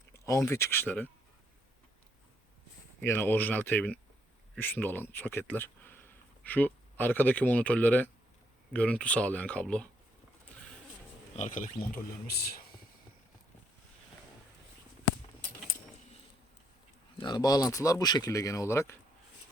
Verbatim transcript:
Amfi çıkışları. Yine orijinal teybin üstünde olan soketler. Şu arkadaki monitörlere görüntü sağlayan kablo. Arkadaki monitörlerimiz. Yani bağlantılar bu şekilde genel olarak.